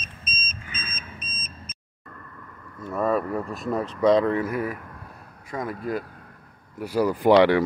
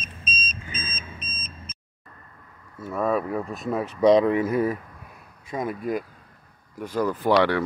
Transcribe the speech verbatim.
Alright, we got this next battery in here. Trying to get this other flight in.